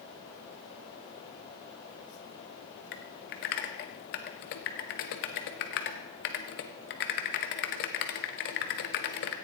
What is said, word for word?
(no speech)